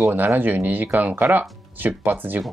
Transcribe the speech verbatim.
ななじゅうにじかんから出発時刻